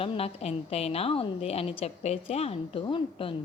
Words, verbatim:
నాకు ఎంతైనా ఉంది అని చెప్పేసి అంటూ ఉంటుంది.